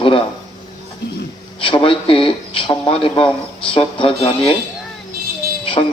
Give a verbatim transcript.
সবাইকে সম্মান এবং শ্রদ্ধা জানিয়ে